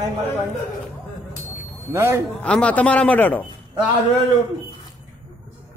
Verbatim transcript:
નહીં આમાં તમારામાં ડડો.